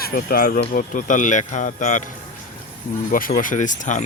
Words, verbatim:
আসবাবপত্র, তার লেখা, তার বসবাসের স্থান।